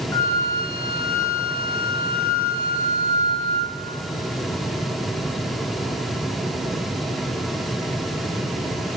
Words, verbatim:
(no speech)